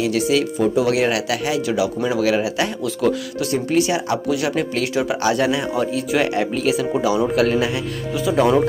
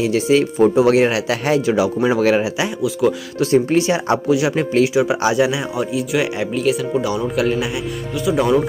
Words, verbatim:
जैसे फोटो वगैरह रहता है, जो डॉक्यूमेंट वगैरह रहता है उसको। तो सिंपली यार आपको जो है अपने प्ले स्टोर पर आ जाना है और इस जो है एप्लीकेशन को डाउनलोड कर लेना है। दोस्तों डाउनलोड